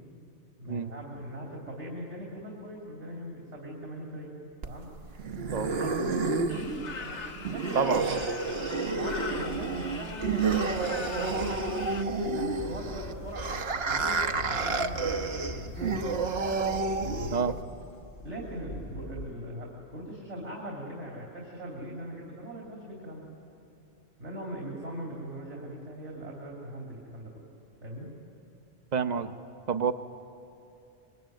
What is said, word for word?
Ah, pues nada, el papel mecánico no puede saber el tamaño de vamos. No. لكن كنت الشاشة الأعلى من كده، يعني كانت الشاشة الجديدة اللي جبتها ما كانش فيه الكلام ده. منهم اللي بيصمم التكنولوجيا الحديثة هي اللي قادرة تهندل الكلام ده كله، فاهمني؟ فاهم قصدي. طب